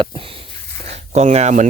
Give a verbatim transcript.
ก็งามเหมือน